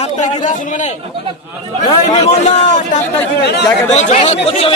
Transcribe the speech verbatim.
Doctor কি শুনবে না?